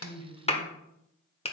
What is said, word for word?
Mhm.